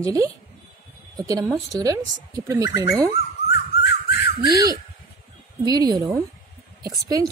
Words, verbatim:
అంజలి ఓకేనమ్మా స్టూడెంట్స్, ఇప్పుడు మీకు నేను ఈ వీడియోలో ఎక్స్ప్లెయిన్